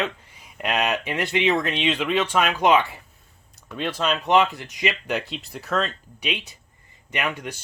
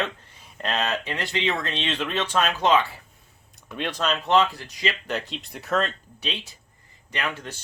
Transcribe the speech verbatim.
Uh, in this video, we're going to use the real-time clock. The real-time clock is a chip that keeps the current date down to the